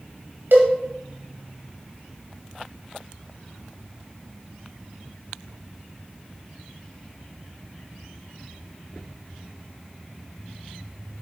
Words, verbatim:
(no speech)